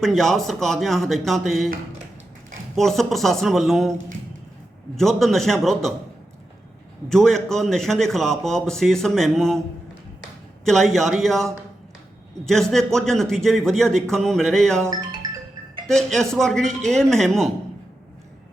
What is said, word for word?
ਪੰਜਾਬ ਸਰਕਾਰ ਦੀਆਂ ਹਦਾਇਤਾਂ ਤੇ ਪੁਲਿਸ ਪ੍ਰਸ਼ਾਸਨ ਵੱਲੋਂ ਯੁੱਧ ਨਸ਼ਿਆਂ ਵਿਰੁੱਧ ਜੋ ਇੱਕ ਨਸ਼ਿਆਂ ਦੇ ਖਿਲਾਫ ਵਿਸ਼ੇਸ਼ ਮੁਹਿੰਮ ਚਲਾਈ ਜਾ ਰਹੀ ਆ, ਜਿਸ ਦੇ ਕੁਝ ਨਤੀਜੇ ਵੀ ਵਧੀਆ ਦੇਖਣ ਨੂੰ ਮਿਲ ਰਹੇ ਆ। ਤੇ ਇਸ ਵਾਰ ਜਿਹੜੀ ਇਹ ਮੁਹਿੰਮ